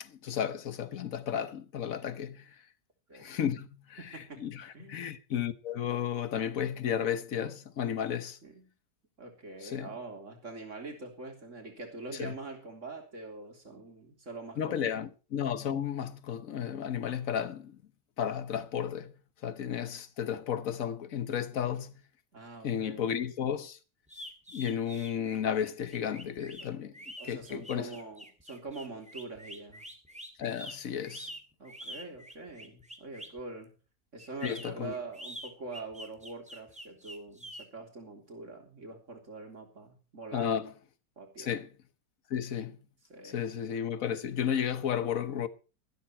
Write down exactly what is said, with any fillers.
tú sabes, o sea, plantas para, para el ataque. Luego también puedes criar bestias o animales. Ok, Sí, oh, hasta animalitos puedes tener. ¿Y que tú los sí. llamas al combate o son solo No mascotas? pelean, no, son más co- eh, animales para, para transporte. O sea, tienes, te transportas a un- en tres stalls, Ah, ok. en hipogrifos y en una bestia gigante que también, O sea, que, que son con eso. como, son como monturas y ya. Eh, así es. Ok, ok. Oye, cool. Eso me Y está con... recuerda un poco a World of Warcraft, que tú sacabas tu montura, ibas por todo el mapa volando Ah, o a pie. sí, sí, sí. Sí, Sí, sí, sí, muy parecido. Yo no llegué a jugar World of Warcraft,